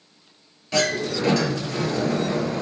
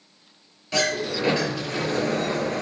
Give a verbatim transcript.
(no speech)